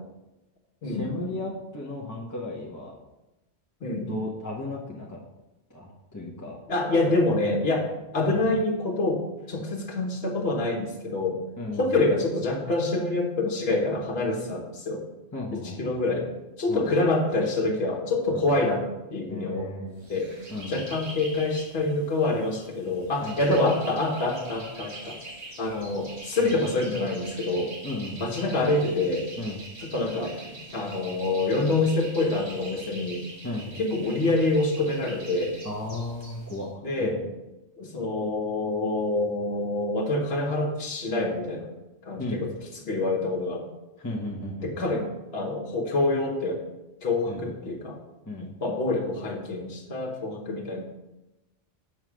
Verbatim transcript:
シェうん。ムリアップの繁華街はうん。どう、危なくなかったというか、あ、いや、でもね、いや、危ないことを直接感じたことはないんですけど、うん、ホテルがちょっと若干シェムリアップの市街から離れてたんですよ。うん、いちキロぐらい。ちょっとうん、暗かったりした時は、ちょっと怖いなっていうふうに思って、うん、若干警戒したりとかはありましたけど、あ、いや、でもあった、あった、あった、あった、あった。あの、スリとかそういうんじゃないんですけど、うん、街中歩いてて、うん、ちょっとなんか、あの、いろんなお店っぽい感じのお店に、うん。結構無理やり押し込められて、ああ、怖で、その、まあ、とにかく金払ってしないみたいな感じ、結構うん。きつく言われたことがある。うん、うん、で、彼、あの、こう強要って、脅迫っうん、ていうか、うん。うん。まあ、暴力を背景にした脅迫みたいな